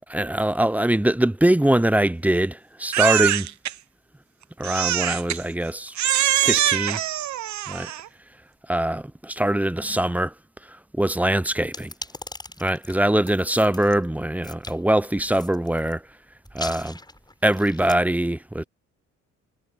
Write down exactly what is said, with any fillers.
And I'll I'll I mean, the the big one that I did starting around when I was, I guess, fifteen, right? Uh, started in the summer, was landscaping, right? Because I lived in a suburb, where, you know, a wealthy suburb where uh, everybody was